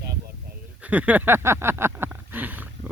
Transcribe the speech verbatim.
ตาบอดเขาเลย